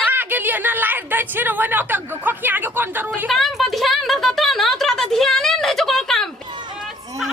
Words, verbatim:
आगे लिए ना लाइट दै छी रे ओने त खोखिया के कोन जरूरी काम पर ध्यान दे त न तोरा त ध्यान नै छै कोनो काम पे